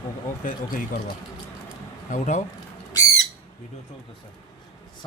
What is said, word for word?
ওকে ওকে ই করবা। হ্যাঁ উঠাও, ভিডিও চলতেছে।